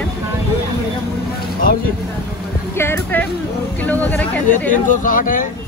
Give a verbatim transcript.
क्या रुपए किलो वगैरह कैसे? तीन सौ साठ है।